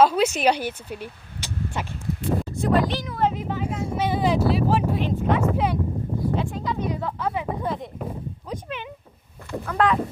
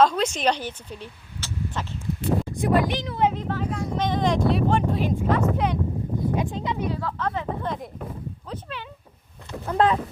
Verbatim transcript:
Og husk ikke at hætte selvfølgelig. Tak. Super, lige nu er vi bare i gang med at løbe rundt på hendes græsplæne. Jeg tænker, at vi løber op ad, hvad hedder det, rutsjebanen. Om bare